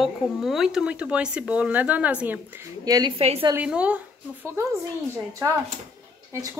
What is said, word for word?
Muito, muito bom esse bolo, né, donazinha? E ele fez ali no, no fogãozinho, gente, ó. A gente